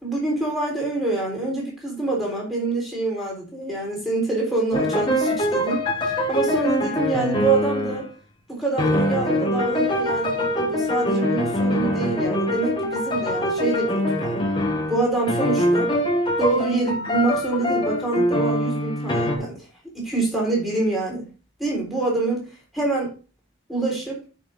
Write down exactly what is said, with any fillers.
Bugünkü olay da öyle yani. Önce bir kızdım adama. Benim de şeyim vardı diye. Yani senin telefonunu açan suç dedim. Ama sonra dedim yani bu adam da bu kadar önyargılı davranıyor yani. Bu sadece bunun sorunu değil yani. Demek ki bizim de yani şey de kötü yani. Bu adam sonuçta doğru yeri bulmak zorunda değil. Bakanlıkta var yüz bin tane yani. iki yüz tane birim yani. Değil mi? Bu adamın hemen ulaşıp